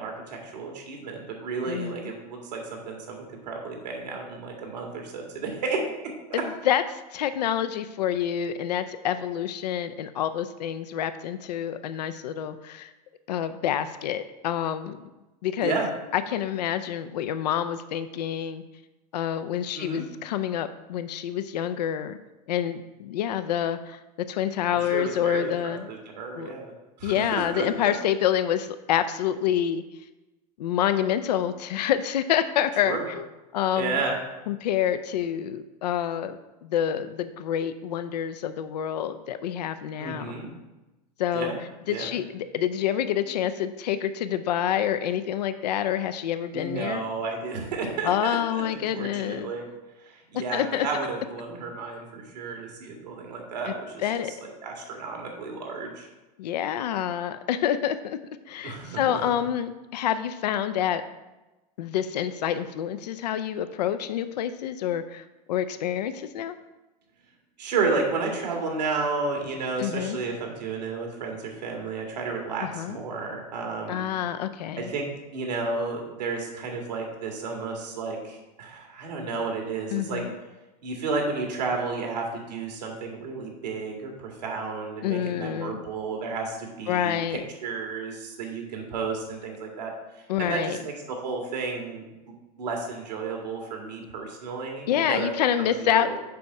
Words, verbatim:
architectural achievement, but really, like, it looks like something someone could probably bang out in, like, a month or so today. Uh, that's technology for you, and that's evolution and all those things wrapped into a nice little, uh, basket, um, because Yeah. I can imagine what your mom was thinking, uh, when she was Mhm. coming up when she was younger, and yeah, the the Twin I'm sure it Towers was or very the impressive to her, r yeah. yeah, the Empire State Building was absolutely monumental to to her, Sure. um, Yeah. compared to, uh, the the great wonders of the world that we have now. Mhm. So, Yeah, did yeah. she di did you ever get a chance to take her to Dubai or anything like that, or has she ever been there? No, I didn't, Oh my goodness. unfortunately. Yeah, but that would have blown her mind for sure to see a building like I that, which is bet just, it like, astronomically large. Yeah. So, um, have you found that this insight influences how you approach new places or or experiences now? Sure, like, when I travel now, you know, Mhm. especially if I'm doing it with friends or family, I try to relax Uh-huh. more, um, Ah, I okay. think, you know, there's kind of, like, this almost, like I don't know what it is, it's like, Mhm. you feel like when you travel, you have to do something really big or profound and make it Mm. memorable, there has to be Right. pictures that you can post and things like that, and that just Right. makes the whole thing l less enjoyable for me personally, you Yeah, know, you if it kinda becomes miss a out little